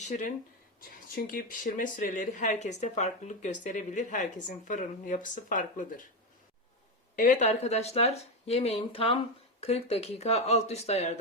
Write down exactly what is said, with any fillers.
Pişirin. Çünkü pişirme süreleri herkeste farklılık gösterebilir. Herkesin fırın yapısı farklıdır. Evet arkadaşlar, yemeğim tam kırk dakika alt üst ayarda